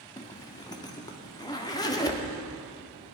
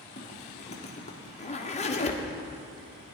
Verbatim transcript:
(no speech)